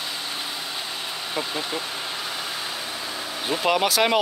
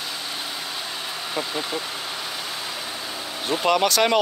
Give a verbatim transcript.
Guck, guck, guck. Super, mach's einmal.